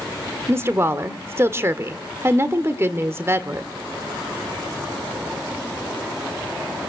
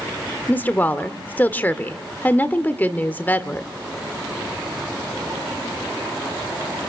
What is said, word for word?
Mister Waller, still chirpy, had nothing but good news of Edward.